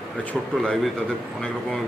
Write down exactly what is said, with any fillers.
ছোট্ট লাইব্রেরি, তাদের অনেক রকম